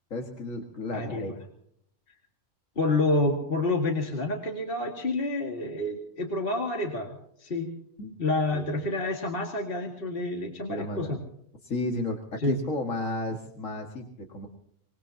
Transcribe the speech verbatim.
Es que la cagué. Por lo, por los venezolanos que han llegado a Chile, he, he probado arepa, sí. La, ¿te refieres a esa masa que adentro le, le echan La varias masa. cosas? Sí, sino aquí es Sí. como más, más simple, como.